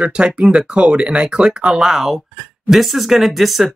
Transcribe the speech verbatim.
typing the code and I click allow, this is going to disappear